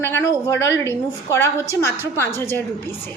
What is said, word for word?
না কেন overall remove করা হচ্ছে মাত্র পাঁচ হাজার রুপিসে।